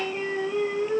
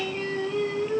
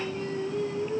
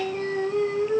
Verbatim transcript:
(no speech)